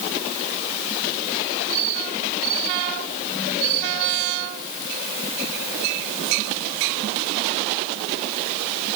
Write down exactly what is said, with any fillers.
(no speech)